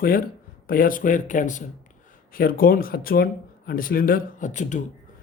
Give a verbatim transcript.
square, pi r square cancel. Here cone H one and cylinder H two.